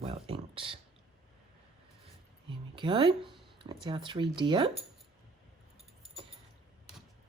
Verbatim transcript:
well inked. There we go. That's our three deer.